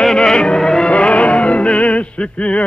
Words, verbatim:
Ni siquiera